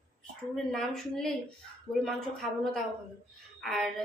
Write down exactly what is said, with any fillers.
স্টুরের নাম শুনলেই বলে মাংস খাবো না, তাও ভালো। আর